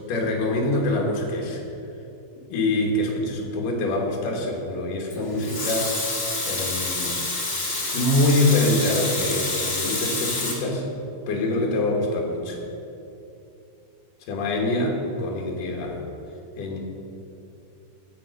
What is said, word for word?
te recomiendo que la busques y que escuches un poco y te va a gustar seguro. Y es una música eh, muy diferente a la que escuchas, pero yo creo que te va a gustar mucho. Se llama Enya con Y. Enya.